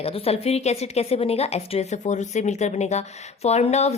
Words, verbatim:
तो sulphuric acid कैसे बनेगा, H two S O four उससे मिलकर बनेगा। Formula of